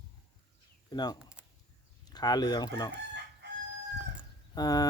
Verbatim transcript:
พี่น้องขาเหลืองพี่น้องอ่า